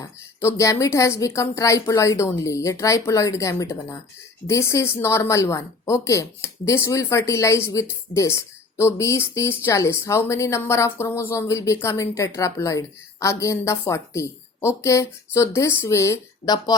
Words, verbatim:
तो gamete has become ट्राइपोलॉइड only, ये ट्राइपोलॉइड gamete बना। This is normal one, okay, this will fertilise with this, तो बीस, तीस, चालीस, how many number of chromosome will become in tetraploid? Again the forty, okay, so this way the